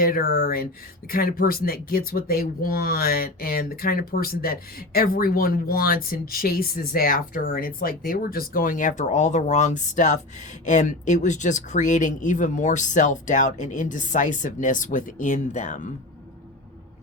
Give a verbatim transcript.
hitter and the kind of person that gets what they want and the kind of person that everyone wants and chases after. And it's like they were just going after all the wrong stuff, and it was just creating even more self-doubt and indecisiveness within them.